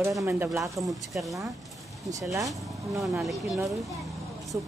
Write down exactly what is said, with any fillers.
நம்ம இந்த விளாக்கை முடிச்சுக்கலாம். இன்ஷால்லா இன்னொரு நாளைக்கு இன்னொரு சூப்பர்